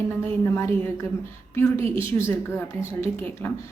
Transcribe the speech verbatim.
என்னங்க இந்த மாதிரி இருக்குது, பியூரிட்டி இஷ்யூஸ் இருக்குது அப்படின்னு சொல்லிட்டு கேட்கலாம்.